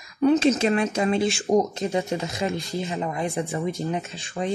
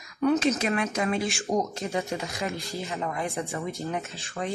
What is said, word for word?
ممكن كمان تعملي شقوق كده تدخلي فيها لو عايزة تزودي النكهة شوية.